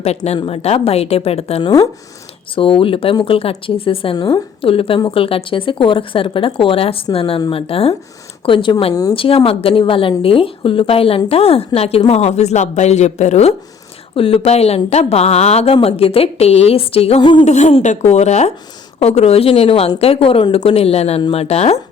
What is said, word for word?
పెట్టను అనమాట, బయటే పెడతాను. సో ఉల్లిపాయ ముక్కలు కట్ చేసేసాను. ఉల్లిపాయ ముక్కలు కట్ చేసి కూరకు సరిపడా కూర వేస్తున్నాను అనమాట. కొంచెం మంచిగా మగ్గనివ్వాలండి ఉల్లిపాయలంట. నాకు ఇది మా ఆఫీస్లో అబ్బాయిలు చెప్పారు, ఉల్లిపాయలంట బాగా మగ్గితే టేస్టీగా ఉంటుందంట కూర. ఒకరోజు నేను వంకాయ కూర వండుకొని వెళ్ళాను అనమాట.